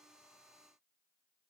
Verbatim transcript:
(no speech)